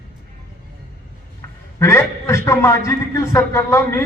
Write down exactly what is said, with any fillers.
एक गोष्ट माझी देखील सरकारला मी